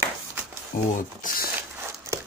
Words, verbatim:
Вот.